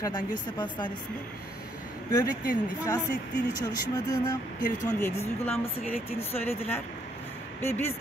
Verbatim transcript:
Göztepe Hastanesi'nde böbreklerinin iflas ettiğini, çalışmadığını, periton diyaliz uygulanması gerektiğini söylediler. Ve biz